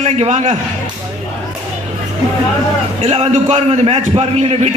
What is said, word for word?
இங்க வாங்க எல்லாம் வந்து உட்காருங்க. அந்த மேட்ச் பாருங்க.